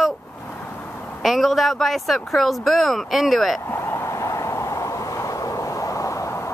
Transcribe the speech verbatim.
Angled out bicep curls, boom, into it.